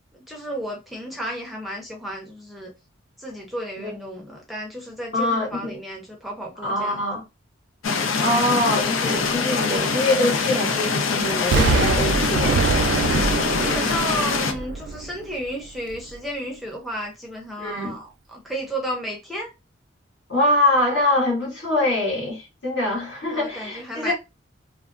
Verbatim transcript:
就是我平常也还蛮喜欢，就是自己做点运动的，但就是在健身房里面就跑跑步这样。啊哦，就是就是每个月都去还是就是每个礼拜都基本上就是身体允许、时间允许的话，基本去？嗯，上呃可以做到每天，哇，那很不错诶，真的，呃，感觉还蛮就是